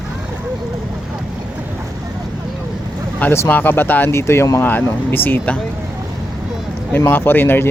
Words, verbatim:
Halos mga kabataan dito yung mga ano, bisita. May mga foreigner din.